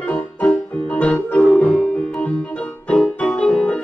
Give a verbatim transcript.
(no speech)